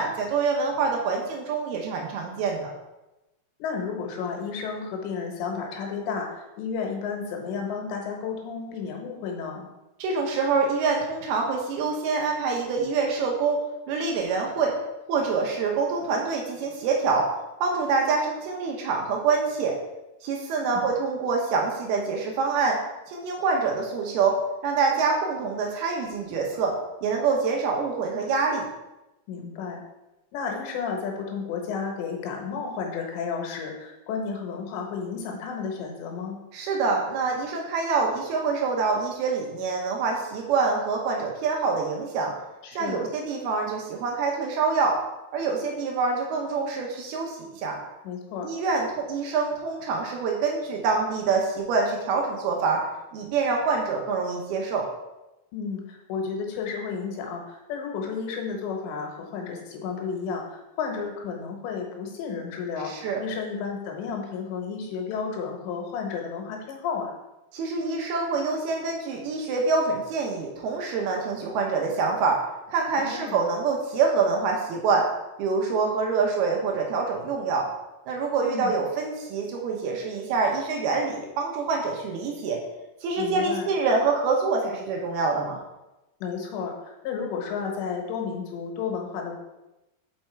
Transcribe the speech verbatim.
在多元文化的环境中也是很常见的。那如果说啊，医生和病人想法差别大，医院一般怎么样帮大家沟通，避免误会呢？这种时候，医院通常会先优先安排一个医院社工、伦理委员会或者是沟通团队进行协调，帮助大家澄清立场和关切。其次呢，会通过详细的解释方案，倾听患者的诉求，让大家共同的参与进决策，也能够减少误会和压力。明白。那医生啊，在不同国家给感冒患者开药时，观念和文化会影响他们的选择吗？是的，那医生开药的确会受到医学理念、文化习惯和患者偏好的影响。像有是，些地方就喜欢开退烧药，而有些地方就更重视去休息一下。没错儿。医院通医生通常是会根据当地的习惯去调整做法，以便让患者更容易接受。嗯，我觉得确实会影响。那如果说医生的做法啊和患者习惯不一样，患者可能会不信任治疗。医是，生一般怎么样平衡医学标准和患者的文化偏好啊？其实医生会优先根据医学标准建议，同时呢听取患者的想法，看看是否能够结合文化习惯，比如说喝热水或者调整用药。那如果遇到有嗯，分歧，就会解释一下医学原理，帮助患者去理解。其实建立明白。信任和合作才是最重要的嘛。没错儿。那如果说啊，在多民族、多文化的